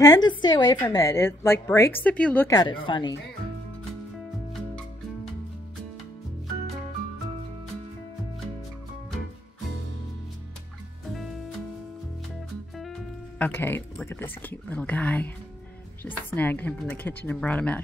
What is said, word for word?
Tend to stay away from it. It like breaks if you look at it funny. Okay, look at this cute little guy. Just snagged him from the kitchen and brought him out